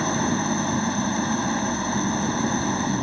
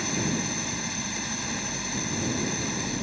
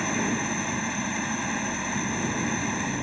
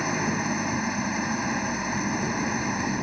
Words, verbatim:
(no speech)